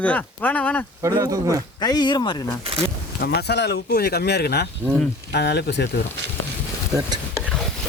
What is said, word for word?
வேணாம் வேணாம் கை ஈரமாக இருக்குண்ணா. மசாலாவில் உப்பு கொஞ்சம் கம்மியாக இருக்குண்ணா, அதனால இப்போ சேர்த்துக்கிறோம்.